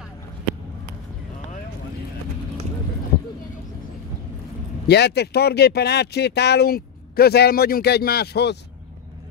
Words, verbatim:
Gyertek, startgépen átsétálunk, közel vagyunk egymáshoz.